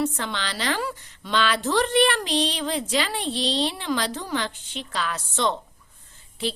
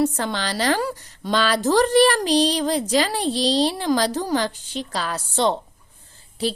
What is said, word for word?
समानं माधुर्यमेव जनयेन मधुमक्षिकासो। ठीक